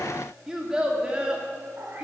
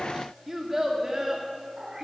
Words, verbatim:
You go, girl.